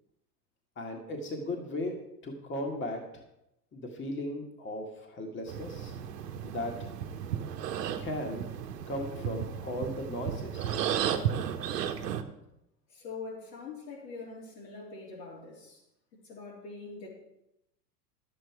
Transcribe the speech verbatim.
And it's a good way to combat the feeling of helplessness that can come from all the noises. So it sounds like we are on a similar page about this. It's about being de-